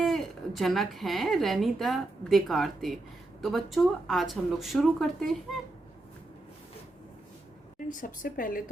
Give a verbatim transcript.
जनक हैं रेनी द देकार्ते। तो बच्चों आज हम लोग शुरू करते हैं। सबसे पहले तो